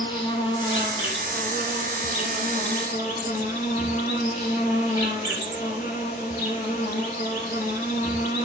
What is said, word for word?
(no speech)